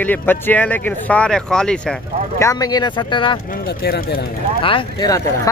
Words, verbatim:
के लिए बच्चे हैं लेकिन सारे खालिश है। क्या महंगे ना सत्तर तेरह तेरह तेरह तेरह